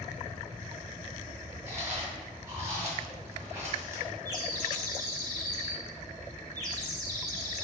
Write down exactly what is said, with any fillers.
(no speech)